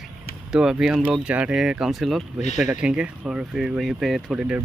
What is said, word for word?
तो अभी हम लोग जा रहे हैं काउंसिलर, वहीं पे रखेंगे और फिर वहीं पे थोड़ी देर